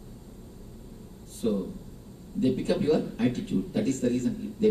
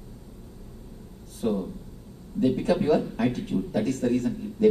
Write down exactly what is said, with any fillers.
So they pick up your attitude. That is the reason they